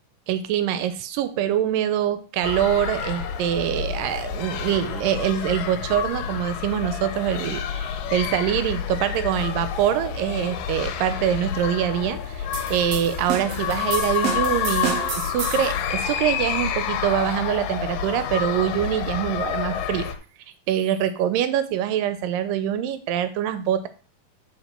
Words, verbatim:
El clima es súper húmedo, calor, este, a- el, el- el bochorno, como decimos nosotros, el, el salir y toparte con el vapor es este, parte de nuestro día a día. Eh, ahora si vas a ir a Uyuni, Sucre, Sucre ya es un poquito, va bajando la temperatura, pero Uyuni ya es un lugar más frío. Te recomiendo si vas a ir al Salar de Uyuni traerte unas botas